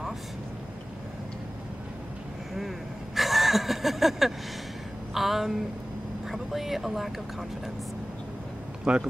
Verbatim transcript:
Off. Hmm. um, probably a lack of confidence. Lack of